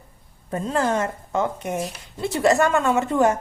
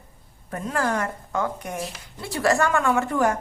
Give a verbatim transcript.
Benar. Oke. Ini juga sama nomor dua.